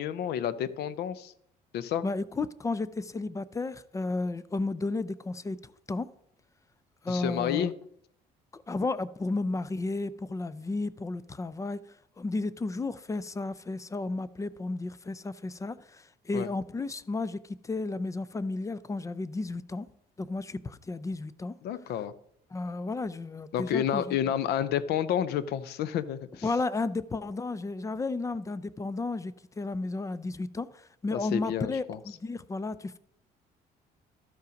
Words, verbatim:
et la dépendance, c'est ça? Bah, écoute, quand j'étais célibataire, euh, on me donnait des conseils tout le temps. Se Euh, marier? Avant, euh, pour me marier, pour la vie, pour le travail, on me disait toujours fais ça, fais ça. On m'appelait pour me dire fais ça, fais ça. Et Ouais. en plus, moi, j'ai quitté la maison familiale quand j'avais dix-huit ans. Donc, moi, je suis parti à dix-huit ans. D'accord. Euh, voilà, je- Donc déjà une que âme, une j'ai. âme indépendante, je pense. Voilà, indépendant. j'ai- J'avais une âme d'indépendant. J'ai quitté la maison à dix-huit ans. Mais Ça, on c'est bien, je m'appelait pour me pense. dire voilà, tu